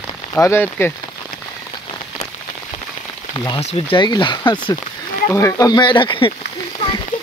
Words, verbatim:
आ जा के लाश बच जाएगी लाश। और मेढक